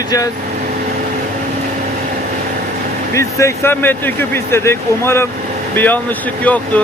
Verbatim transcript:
Biz seksen metreküp istedik. Umarım bir yanlışlık yoktur.